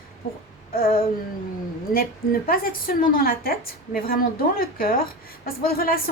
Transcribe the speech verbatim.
pour euh, ne pas être seulement dans la tête, mais vraiment dans le cœur, parce que votre relation